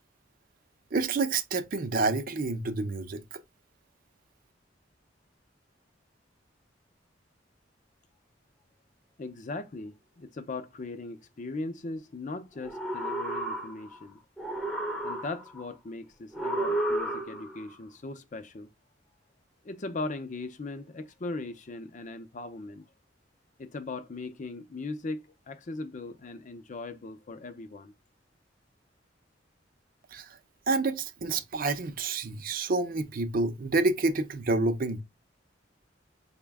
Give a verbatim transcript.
It's like stepping directly into the music. Exactly. It's about creating experiences, not just delivering information. And that's what makes this era of music education so special. It's about engagement, exploration, and empowerment. It's about making music accessible and enjoyable for everyone. And it's inspiring to see so many people dedicated to developing